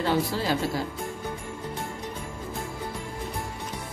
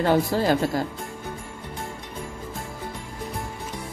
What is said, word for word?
Also you have to cut.